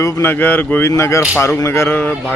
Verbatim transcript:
रूपनगर, गोविंदनगर, फारुखनगर भाग